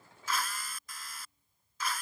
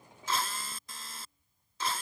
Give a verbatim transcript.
(no speech)